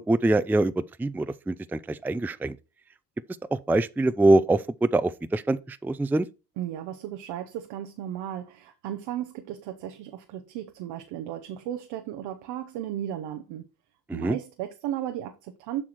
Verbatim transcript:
Verbote ja eher übertrieben oder fühlen sich dann gleich eingeschränkt. Gibt es da auch Beispiele, wo Rauchverbote auf Widerstand gestoßen sind? Ja, was du beschreibst, ist ganz normal. Anfangs gibt es tatsächlich oft Kritik, zum Beispiel in deutschen Großstädten oder Parks in den Niederlanden. Mhm. Meist wächst dann aber die Akzeptanz